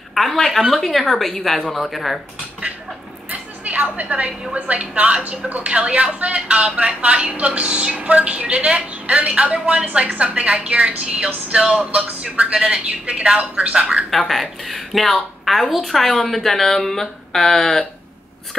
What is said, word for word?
I'm like, I'm looking at her, but you guys want to look at her. This is the outfit that I knew was like not a typical Kelly outfit, uh, but I thought you'd look super cute in it. And then the other one is like something I guarantee you'll still look super good in it. You'd pick it out for summer. Okay. Now, I will try on the denim uh,